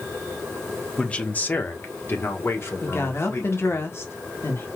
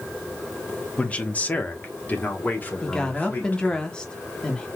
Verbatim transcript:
When Genseric did not wait for her. He got up and dressed, and